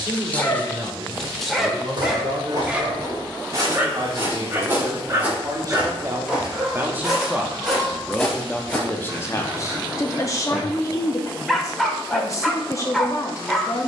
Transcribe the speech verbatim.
Seems hard to know. Bouncing truck drove to Doctor Gibson's house. Did a shiny indicate a superficial variety of